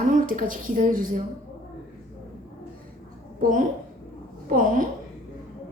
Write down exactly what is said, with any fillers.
안 올 때까지 기다려주세요. 뽕, 뽕.